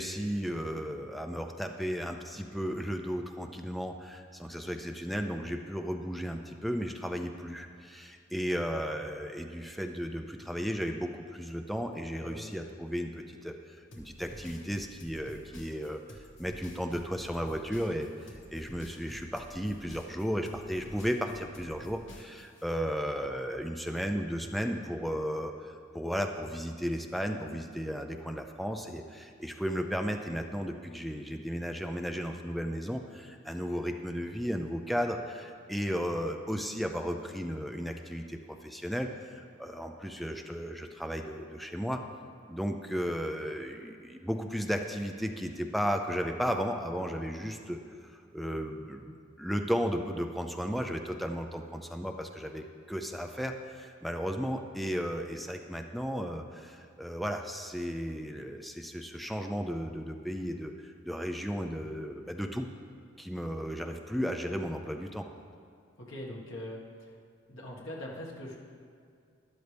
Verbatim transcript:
réussi euh, à me retaper un petit peu le dos tranquillement sans que ça soit exceptionnel, donc j'ai pu rebouger un petit peu, mais je travaillais plus. Et, euh, et du fait de ne plus travailler, j'avais beaucoup plus de temps et j'ai réussi à trouver une petite, une petite activité, ce qui, euh, qui est euh, mettre une tente de toit sur ma voiture et, et je, me suis, je suis parti plusieurs jours et je, partais, je pouvais partir plusieurs jours, euh, une semaine ou deux semaines pour, euh, pour, voilà, pour visiter l'Espagne, pour visiter euh, des coins de la France et, et je pouvais me le permettre. Et maintenant, depuis que j'ai déménagé, emménagé dans une nouvelle maison, un nouveau rythme de vie, un nouveau cadre, et euh, aussi avoir repris une, une activité professionnelle. Euh, en plus, je, je travaille de, de chez moi, donc euh, beaucoup plus d'activités qui étaient pas, que j'avais pas avant. Avant, j'avais juste euh, le temps de, de prendre soin de moi. J'avais totalement le temps de prendre soin de moi parce que j'avais que ça à faire, malheureusement. Et, euh, et c'est vrai que maintenant, euh, euh, voilà, c'est ce, ce changement de, de, de pays et de, de région et de, bah, de tout qui me, j'arrive plus à gérer mon emploi du temps. Ok, donc euh, en tout cas, d'après ce que je